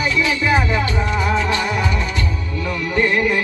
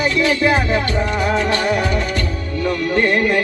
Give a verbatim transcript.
ಬ್ಯಾಡ ಪ್ರಾಣ ನೊಂದೇನ